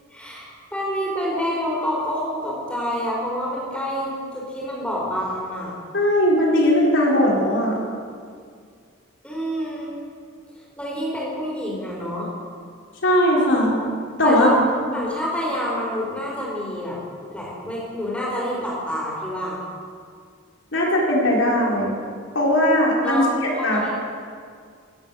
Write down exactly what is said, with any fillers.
มันมีเป็นเด้งแล้วตกก็คงตกใจอะเพราะว่ามันใกล้จุดที่มันบอบบางอะใช่มันดีเป็นตาบอดแล้วอ่ะอืมเรายิ่งเป็นผู้หญิงอะเนาะใช่ค่ะแต่ว่าแต่ว่าสัญชาตญาณมนุษย์น่าจะมีแบบแหละเว้ยหนูน่าจะรีบหลับตาพี่ว่าน่าจะเป็นไปได้เพราะว่ารังเนาะสียตา